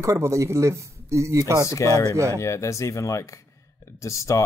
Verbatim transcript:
incredible that you can live. You can't. It's scary, man. Yeah. yeah, there's even like the start.